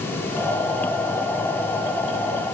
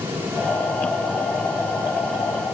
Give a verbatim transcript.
(no speech)